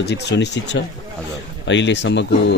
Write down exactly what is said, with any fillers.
जित सुनिश्चित छ। अहिलेसम्मको